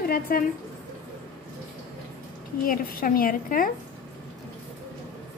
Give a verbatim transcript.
Wracam. Pierwsza miarka.